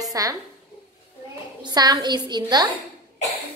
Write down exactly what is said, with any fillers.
Sam? Sam is in the